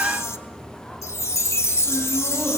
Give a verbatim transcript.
(no speech)